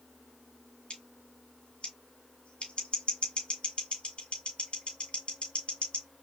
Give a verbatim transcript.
(no speech)